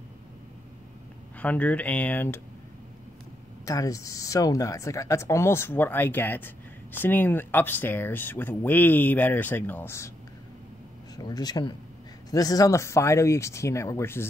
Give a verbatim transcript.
Hundred and that is so nuts. Like that's almost what I get sitting upstairs with way better signals. So we're just gonna. So this is on the FidoEXT network, which is